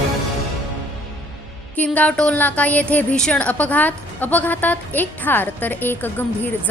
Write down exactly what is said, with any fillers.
Kingaon toll नाका येथे भीषण अपघात अपघातात एक ठार तर एक गंभीर